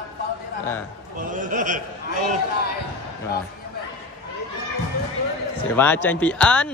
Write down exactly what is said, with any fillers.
à. À. Sẽ va tranh bị ăn